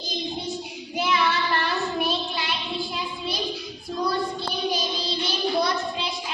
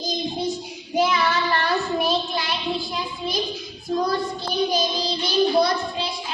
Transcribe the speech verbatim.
Eelfish. They are long snake-like fishes with smooth skin. They live in both fresh